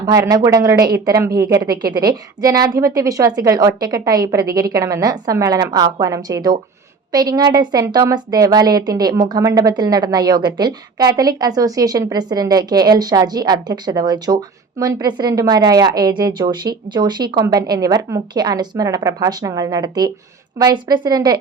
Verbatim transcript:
ഭരണകൂടങ്ങളുടെ ഇത്തരം ഭീകരതയ്ക്കെതിരെ ജനാധിപത്യ വിശ്വാസികൾ ഒറ്റക്കെട്ടായി പ്രതികരിക്കണമെന്ന് സമ്മേളനം ആഹ്വാനം ചെയ്തു. പെരിങ്ങാട് സെന്റ് തോമസ് ദേവാലയത്തിന്റെ മുഖമണ്ഡപത്തിൽ നടന്ന യോഗത്തിൽ Catholic association president K L Shaji അധ്യക്ഷത വഹിച്ചു. മുൻ പ്രസിഡന്റുമാരായ എ ജെ ജോഷി, ജോഷി കൊമ്പൻ എന്നിവർ മുഖ്യ അനുസ്മരണ പ്രഭാഷണങ്ങൾ നടത്തി. Vice president